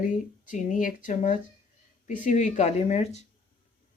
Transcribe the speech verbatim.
चीनी एक चम्मच, पिसी हुई काली मिर्च,